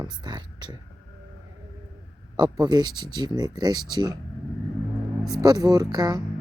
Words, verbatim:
Wam starczy. Opowieści dziwnej treści z podwórka.